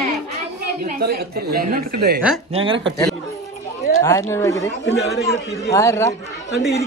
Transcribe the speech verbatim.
ഞാൻ അങ്ങനെ കട്ടി ആയിരം രൂപ ആയിരം